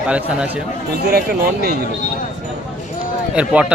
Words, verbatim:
Collection আছে। কুলদের একটা নন নিয়েছিল এর পরটা